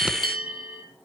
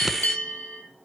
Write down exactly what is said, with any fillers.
(no speech)